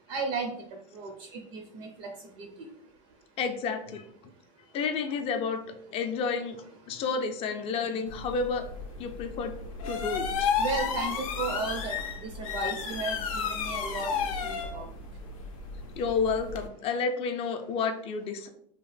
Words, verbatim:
I like that approach. It gives me flexibility. Exactly. Reading is about enjoying stories and learning however you prefer to do it. Well, thank you for all that this advice. You have given me a lot to think about. You're welcome. Uh, let me know what you decide.